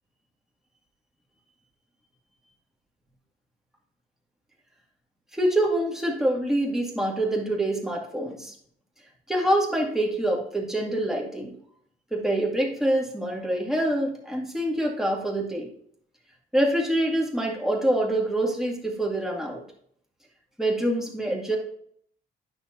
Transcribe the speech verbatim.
Future homes will probably be smarter than today's smartphones. Your house might wake you up with gentle lighting, prepare your breakfast, monitor your health, and sync your car for the day. Refrigerators might auto order groceries before they run out. Bedrooms may adjust